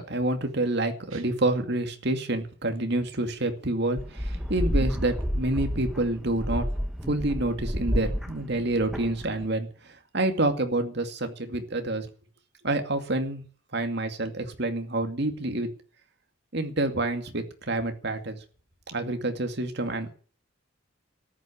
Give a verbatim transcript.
I want to tell like uh, deforestation continues to shape the world in ways that many people do not fully notice in their daily routines. And when I talk about the subject with others, I often find myself explaining how deeply it intertwines with climate patterns, agriculture system, and